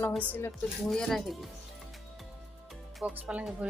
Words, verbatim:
হয়েছিল একটু ধুয়ে রেখে দিই বক্স পালঙে ভরে